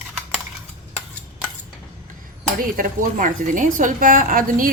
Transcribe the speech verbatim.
ನೋಡಿ ಈ ಥರ ಪೋರ್ ಮಾಡ್ತಿದ್ದೀನಿ. ಸ್ವಲ್ಪ ಅದು ನೀರು